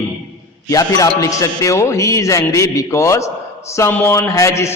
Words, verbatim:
या फिर आप लिख सकते हो he is angry because someone has